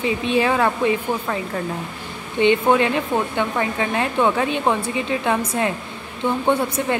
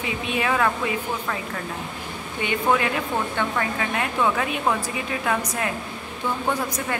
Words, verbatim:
A P है और आपको ए फोर फाइंड करना है। तो ए फोर यानी फोर्थ टर्म फाइंड करना है। तो अगर ये कॉन्जिक्यूटिव टर्म्स हैं तो हमको सबसे पहले